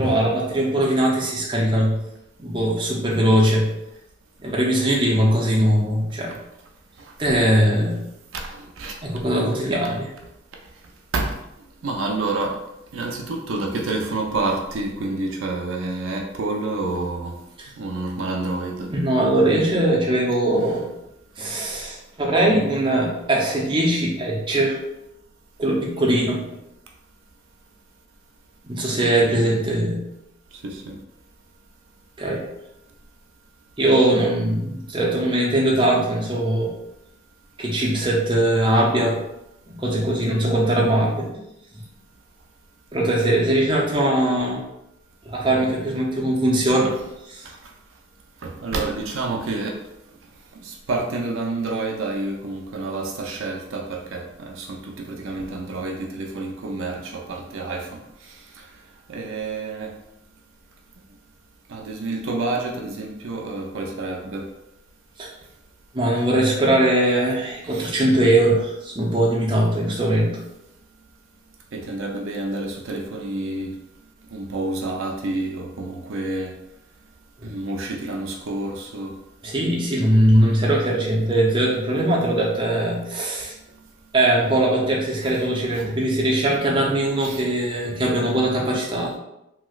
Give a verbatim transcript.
la batteria un po' rovinata si scarica boh, super veloce e avrei bisogno di qualcosa di nuovo, cioè te hai qualcosa da consigliarmi? Ma allora, innanzitutto da che telefono parti? Quindi cioè Apple o un normale Android? No, allora io c'avevo, avrei un S dieci Edge, quello piccolino, non so se è presente. Sì, sì. Ok. Io non, certo, non me ne intendo tanto, non so che chipset abbia, cose così, non so quanta roba abbia. Però te se, se riesci un attimo a, a farmi capire un attimo come funziona. Allora, diciamo che partendo da Android hai comunque una vasta scelta perché eh, sono tutti praticamente Android, i telefoni in commercio a parte iPhone. E ad esempio, il tuo budget, ad esempio, eh, quale sarebbe? Ma non vorrei superare i quattrocento euro, sono un po' limitato in questo momento. E ti andrebbe bene andare su telefoni un po' usati o comunque usciti l'anno scorso? Sì, sì, non, non mi serve che recente. Il problema, te l'ho detto, è, è un po' la batteria che si scarica velocemente, quindi se riesci anche a darmi uno che, che abbia una buona capacità,